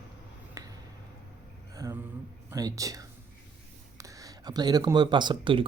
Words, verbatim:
H আপনার এরকমভাবে password তৈরি